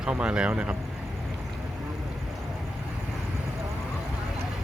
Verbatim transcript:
เข้ามาแล้วนะครับ